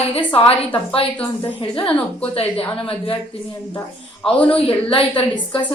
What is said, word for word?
ಇದೆ ಸಾರಿ ತಪ್ಪಾಯ್ತು ಅಂತ ಹೇಳಿದ್ರೆ ನಾನು ಒಪ್ಕೋತಾ ಇದ್ದೆ ಅವನ ಮದ್ವೆ ಆಗ್ತೀನಿ ಅಂತ. ಅವನು ಎಲ್ಲ ಈ ತರ ಡಿಸ್ಕಸ್